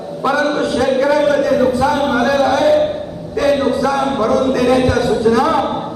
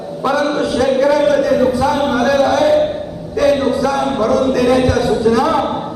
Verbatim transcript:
परंतु शेतकऱ्याला जे नुकसान झालेलं आहे ते नुकसान भरून देण्याच्या सूचना